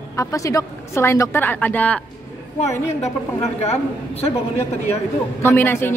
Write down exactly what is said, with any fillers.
Apa sih dok, selain dokter ada? Wah ini yang dapat penghargaan, saya baru lihat tadi ya, itu nominasinya.